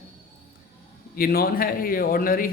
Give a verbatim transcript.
ये नॉन है, ये ऑर्डिनरी